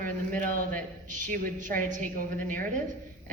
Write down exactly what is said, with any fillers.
in the middle that she would try to take over the narrative.